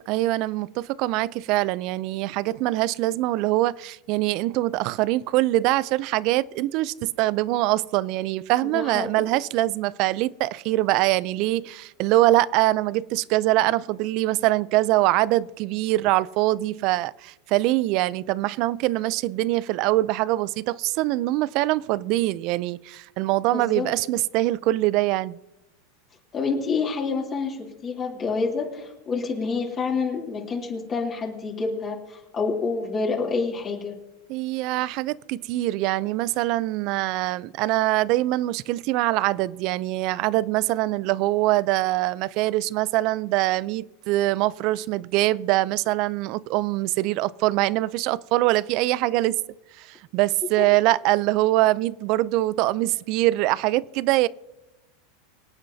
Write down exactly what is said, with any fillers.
أيوه، أنا متّفقة معاكِ فعلًا، يعني حاجات ما لهاش لازمة، واللي هو يعني أنتم متأخّرين كل ده عشان حاجات أنتم مش هتستخدموها أصلًا، يعني فاهمة؟ ده ما ما حقيقي. لهاش لازمة، فليه التأخير بقى؟ يعني ليه اللي هو لأ، أنا ما جبتش كذا، لأ أنا فاضل لي مثلًا كذا وعدد كبير على الفاضي، ف فليه يعني؟ طب ما إحنا ممكن نمشّي الدنيا في الأول بحاجة بسيطة، خصوصًا إن هُم فعلًا فردين، يعني الموضوع ما بيبقاش بالضبط. مستاهل كل ده يعني. طب أنتِ إيه حاجة مثلًا شُفتيها في جوازة وقُلتِ إن هي فعلًا ما كانش مستاهل إن حد يجيبها أو over أو أي حاجة؟ هي حاجات كتير، يعني مثلًا آه، أنا دايمًا مشكلتي مع العدد، يعني عدد مثلًا اللي هو ده مفارش مثلًا، ده مية مفرش متجاب، ده مثلًا أطقم سرير أطفال، مع إن ما فيش أطفال ولا في أي حاجة لسه، بس آه، لأ، اللي هو مية برضه طقم سرير، حاجات كده